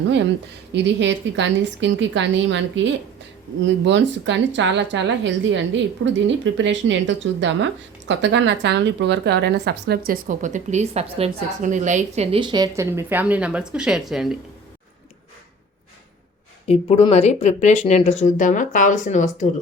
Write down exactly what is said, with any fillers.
ఇది హెయిర్కి కానీ స్కిన్కి కానీ మనకి బోన్స్ కానీ చాలా చాలా హెల్దీ అండి. ఇప్పుడు దీని ప్రిపరేషన్ ఏంటో చూద్దామా. కొత్తగా నా ఛానల్ ఇప్పుడు వరకు ఎవరైనా సబ్స్క్రైబ్ చేసుకోకపోతే ప్లీజ్ సబ్స్క్రైబ్ చేసుకోండి, లైక్ చేయండి, షేర్ చేయండి, మీ ఫ్యామిలీ మెంబర్స్కి షేర్ చేయండి. ఇప్పుడు మరి ప్రిపరేషన్ ఏంటో చూద్దామా. కావాల్సిన వస్తువులు